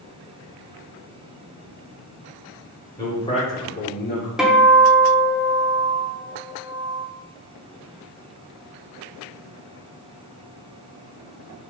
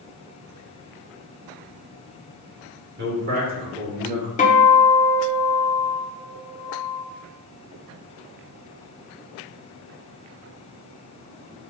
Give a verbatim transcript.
No practical. No.